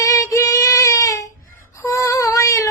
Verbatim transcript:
গিয়ে হইল